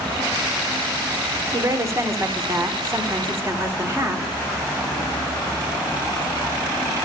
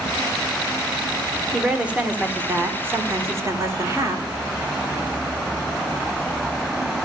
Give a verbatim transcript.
He rarely spent as much as that. Sometimes he spent less than half.